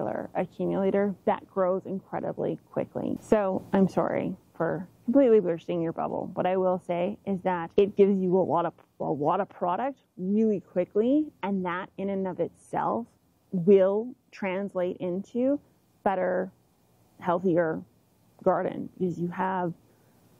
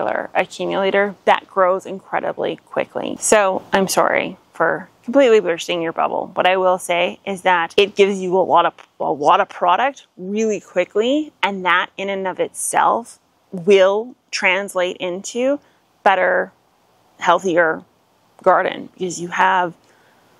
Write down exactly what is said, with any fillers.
accumulator that grows incredibly quickly. So I'm sorry for completely bursting your bubble. What I will say is that it gives you a lot of a lot of product really quickly, and that in and of itself will translate into better, healthier garden, because you have